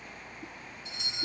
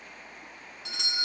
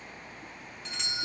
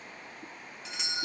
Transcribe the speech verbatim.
(no speech)